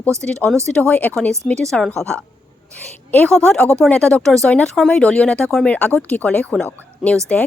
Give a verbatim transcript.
উপস্থিতিত অনুষ্ঠিত হয় এখন স্মৃতিচাৰণ সভা। এই সভাত অগপৰ নেতা ডক্টৰ জয়নাথ শৰ্মাই দলীয় নেতাকৰ্মীৰ আগত কি ক'লে শুনক। News desk